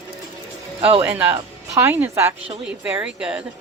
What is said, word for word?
Oh, and the pine is actually very good.